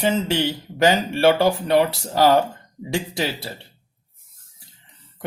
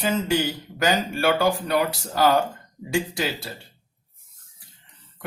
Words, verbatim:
Question D. When lot of notes are dictated.